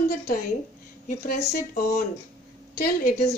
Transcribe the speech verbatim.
the time you press it on till it is